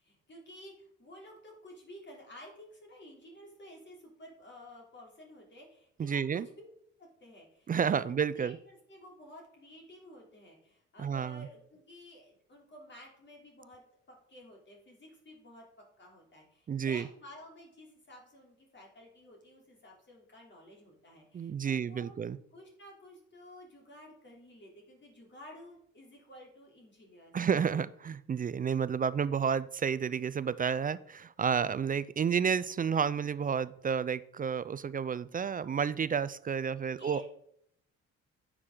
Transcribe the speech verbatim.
क्योंकि वो लोग तो कुछ भी कर आई थिंक सो ना इंजीनियर्स तो ऐसे सुपर पर्सन होते हैं कि जी, वो जी। कुछ भी कर सकते हैं। जो बिल्कुल। क्रिएटर्स हैं वो बहुत क्रिएटिव होते हैं। हाँ, अगर क्योंकि उनको मैथ में भी बहुत पक्के होते हैं, फिजिक्स भी बहुत पक्का होता है। जी। जैन बायो में जिस हिसाब से उनकी फैकल्टी होती है उस हिसाब से उनका नॉलेज होता है। जी, तो वो बिल्कुल। कुछ ना कुछ तो जुगाड़ कर ही लेते, क्योंकि जुगाड़ू इज इक्वल टू इंजीनियर्स। जी, नहीं मतलब आपने बहुत सही तरीके से बताया है। अ, लाइक इंजीनियर्स नॉर्मली बहुत लाइक उसको क्या बोलते हैं मल्टीटास्कर या फिर ओ ये